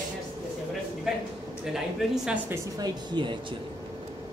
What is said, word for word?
has the several, because the libraries are specified here actually.